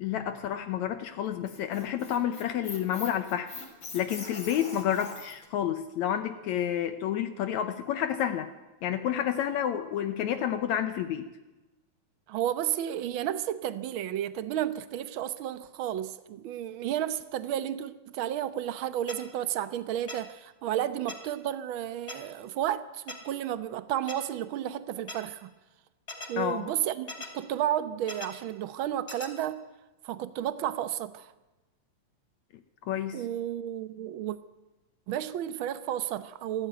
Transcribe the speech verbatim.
لأ بصراحة ما جرّبتش خالص، بس أنا باحب طعم الفراخ المعمولة على الفحم، لكن في البيت ما جرّبتش خالص، لو عندِك تقولي لي الطريقة بس تكون حاجة سهلة، يعني تكون حاجة سهلة و وإمكانياتها موجودة عندي في البيت. هو بصي، هي نفس التتبيله، يعني هي التتبيله ما بتختلفش اصلا خالص. م- هي نفس التتبيله اللي انت قلت عليها وكل حاجه، ولازم تقعد ساعتين ثلاثه او على قد ما بتقدر، آه، في وقت كل ما بيبقى الطعم واصل لكل حته في الفرخه. آه، وبصي، أنا كنت بقعد آه، عشان الدخان والكلام ده، فكنت بطلع فوق السطح كويس. و- وبشوي الفراخ فوق السطح، او